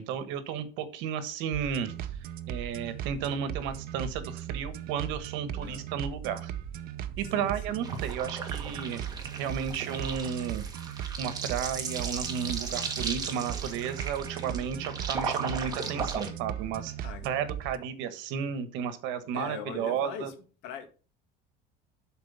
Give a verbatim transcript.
Então eu tô um pouquinho assim, é, tentando manter uma distância do frio quando eu sou um turista no lugar. E praia, não sei, eu acho que realmente um, uma praia, um, um lugar bonito, uma natureza, ultimamente é o que tá me chamando muita atenção, sabe? Umas ah, praias do Caribe assim, tem umas praias maravilhosas. É, praia...